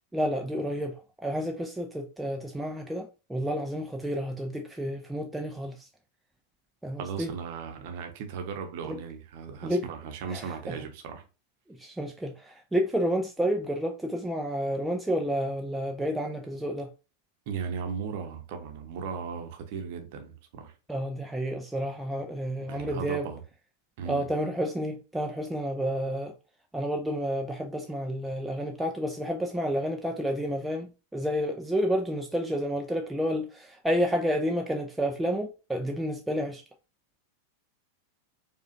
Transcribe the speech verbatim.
لا، لأ، دي قريّبة، أنا عايزك بس تت تسمعها كده، والله العظيم خطيرة هتودّيك في في mood تاني خالص، فاهم خلاص، قصدي؟ أنا أنا أكيد هاجرّب الأغنية دي، ه ليك هاسمعها عشان ما سمعتهاش بصراحة. مش مشكلة. ليك في الرومانس طيب، جرّبت تسمع رومانسي والّا والّا بعيد عنك الذوق ده؟ يعني عمورة طبعًا، عمورة خطير جدًا بصراحة. آه، دي حقيقة الصراحة آآ، عمرو دياب، الهضبة. آه، إمم. تامر حسني، تامر حسني أنا ب أنا برضه م باحب أسمع ال الأغاني بتاعته، بس باحب أسمع الأغاني بتاعته القديمة فاهم، زي ذوقي برضه النوستالجيا زي ما قُلت لك، اللي هو ال أي حاجة قديمة كانت في أفلامه، دي بالنسبة لي عشق.